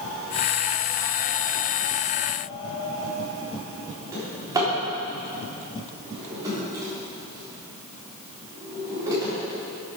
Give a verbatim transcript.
(no speech)